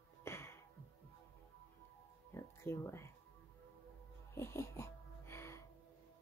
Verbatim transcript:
Rất cute.